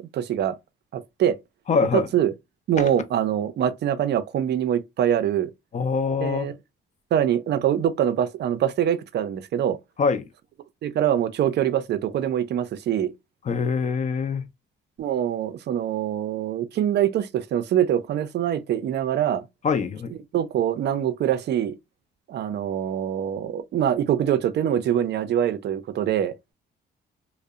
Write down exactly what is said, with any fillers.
都市があって、はいはい、かつもうあの街中にはコンビニもいっぱいある。でさらになんかどっかのバス、あのバス停がいくつかあるんですけど、はい。そのバス停からはもう長距離バスでどこでも行きますし、へえ。もうその近代都市としての全てを兼ね備えていながら、はい。きちんとこう南国らしい、あのまあ、異国情緒っていうのも十分に味わえるということで、